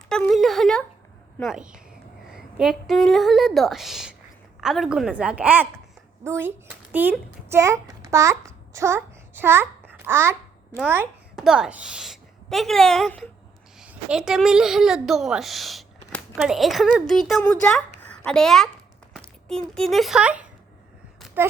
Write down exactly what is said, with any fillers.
একটা মিলে হলো নয়, একটা মিলে হলো দশ। আবার গোনা যাক, এক দুই তিন চার পাঁচ ছয় সাত আট নয় দশ। দেখলেন, এটা মিলে হলো দশ, কারণ এখানে দুইটা মোজা আর এক তিন তিনে ছয়, তার